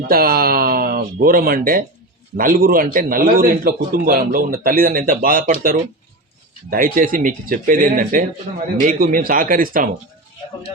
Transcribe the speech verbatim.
ఎంత ఘోరం అంటే నలుగురు అంటే నలుగురు ఇంట్లో కుటుంబంలో ఉన్న తల్లిదండ్రులు ఎంత బాధపడతారు. దయచేసి మీకు చెప్పేది ఏంటంటే మీకు మేము సహకరిస్తాము.